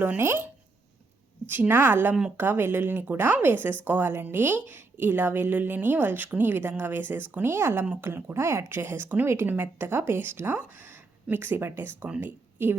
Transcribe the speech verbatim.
లోనే చిన్న అల్లం ముక్క వెల్లుల్లిని కూడా వేసేసుకోవాలండి. ఇలా వెల్లుల్లిని వలుచుకుని ఈ విధంగా వేసేసుకుని అల్లం ముక్కలను కూడా యాడ్ చేసేసుకుని వీటిని మెత్తగా పేస్ట్లా మిక్సీ పట్టేసుకోండి. ఈ